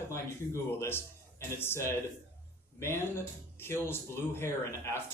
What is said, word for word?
Mike, you can Google this, and it said, man kills blue heron after